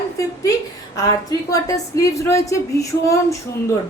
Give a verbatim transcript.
fifty আর three quarter sleeves রয়েছে, ভীষণ সুন্দর